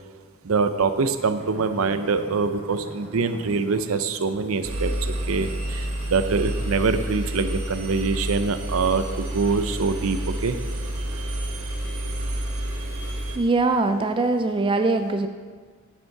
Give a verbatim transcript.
The topics come to my mind uh, because Indian Railways has so many aspects, okay, that uh, it never feels like the conversation uh, to go so deep, okay. Yeah, that is really a good